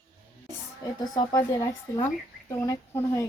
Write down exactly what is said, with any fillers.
এই তো সপা দিয়ে রাখছিলাম তো অনেকক্ষণ হয়ে